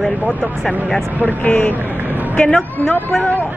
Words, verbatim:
del Botox, amigas, porque que no, no puedo